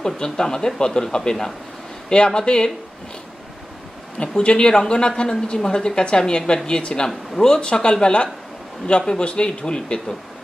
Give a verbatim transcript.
পর্যন্ত আমাদের বদল হবে না। এ আমাদের পূজনীয় রঙ্গনাথানন্দজি মহারাজের কাছে আমি একবার গিয়েছিলাম। রোজ সকালবেলা জপে বসলেই ঢুল পেত।